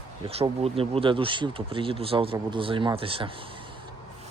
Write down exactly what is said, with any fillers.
Якщо не буде дощів, то приїду завтра, буду займатися